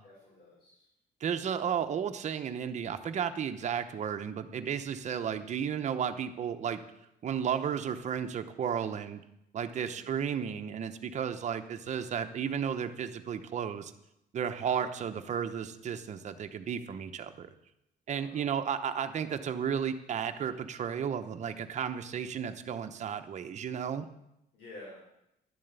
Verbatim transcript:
Definitely does. There's a, a old saying in India. I forgot the exact wording, but it basically said like, "Do you know why people like when lovers or friends are quarreling, like they're screaming?" And it's because like it says that even though they're physically close, their hearts are the furthest distance that they could be from each other. And you know, I, I I think that's a really accurate portrayal of like a conversation that's going sideways. You know? Yeah.